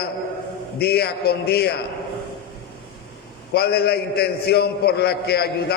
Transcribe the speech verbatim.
día con día. ¿Cuál es la intención por la que ayudamos